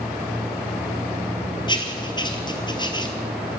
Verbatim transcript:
(no speech)